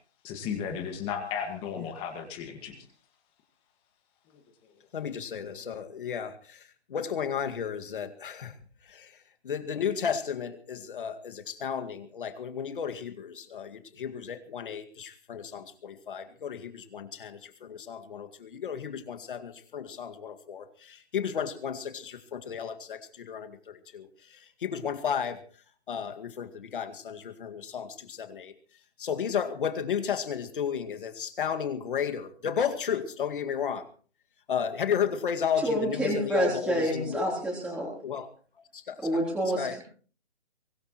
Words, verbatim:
to see that it is not abnormal how they're treating Jesus. Let me just say this. Uh, yeah, what's going on here is that the, the New Testament is uh, is expounding. Like when, when you go to Hebrews, uh, you, Hebrews one eight, it's referring to Psalms forty-five. You go to Hebrews one ten, it's referring to Psalms one oh two. You go to Hebrews one seven, it's referring to Psalms one oh four. Hebrews one six is referring to the L X X, Deuteronomy thirty-two. Hebrews one five, uh, referring to the begotten Son, is referring to Psalms two seven eight. So these are what the New Testament is doing, is expounding greater. They're both truths, don't get me wrong. Uh, have you heard the phraseology? Which one came first, James? Ask yourself. Well, Scott, Scott, which one was...